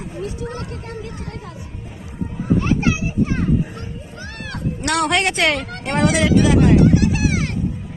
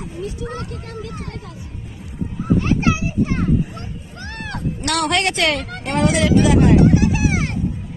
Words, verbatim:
না হয়ে গেছে, এবার ওদের একটু দেখায়।